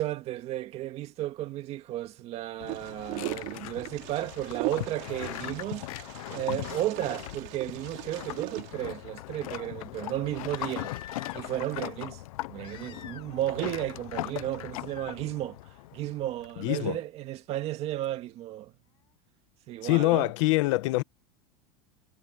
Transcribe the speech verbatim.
antes de que he visto con mis hijos la, la Jurassic Park por la otra que vimos, eh, otras, porque vimos creo que dos o tres, las tres de Gremlins, pero no el mismo día, y fueron Gremlins, Gremlins Mowgli, ahí con Mowgli, ¿no? ¿Cómo se llama? Gizmo, Gizmo, Gizmo. En España se llamaba Gizmo. Sí, sí, no, aquí en Latinoamérica